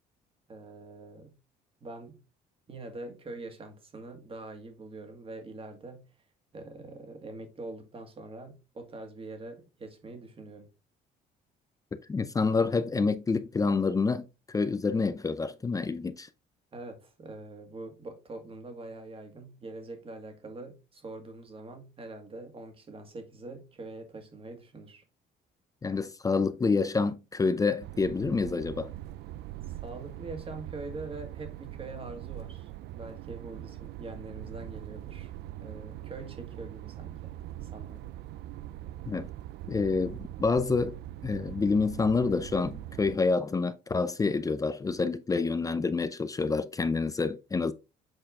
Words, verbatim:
Ee, Ben yine de köy yaşantısını daha iyi buluyorum ve ileride e, emekli olduktan sonra o tarz bir yere geçmeyi düşünüyorum. Evet, İnsanlar hep emeklilik planlarını köy üzerine yapıyorlar, değil mi? İlginç. Evet, e, bu bu toplumda bayağı yaygın. Gelecekle alakalı sorduğumuz zaman herhalde on kişiden sekizi köye taşınmayı düşünür. Yani sağlıklı yaşam köyde diyebilir miyiz acaba? Sağlıklı yaşam köyde ve hep bir köye arzu var. Belki bu bizim genlerimizden geliyordur. Ee, köy çekiyor gibi sanki insanları. Evet. Ee, bazı e, bilim insanları da şu an köy hayatını tavsiye ediyorlar. Özellikle yönlendirmeye çalışıyorlar. Kendinize en az